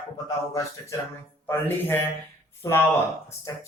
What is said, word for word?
आपको पता होगा स्ट्रक्चर हमने पढ़ ली है। Flower structure